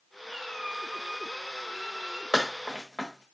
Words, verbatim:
(no speech)